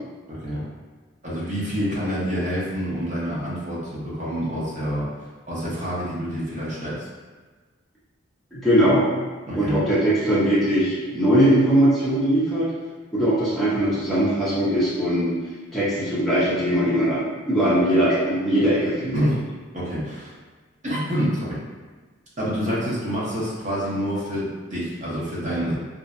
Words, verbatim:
Okay. Also wie viel kann er dir helfen, um deine Antwort zu bekommen aus der, aus der Frage, die du dir vielleicht stellst? Genau. Okay. Und ob der Text dann wirklich neue Informationen liefert oder ob das einfach eine Zusammenfassung ist von Texten zum gleichen Thema, die man überall in jeder, in jeder Ecke findet. Okay. Sorry. Aber du sagst jetzt, du machst das quasi nur für dich, also für deine